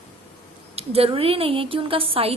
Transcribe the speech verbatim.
जरूरी नहीं है कि उनका साइज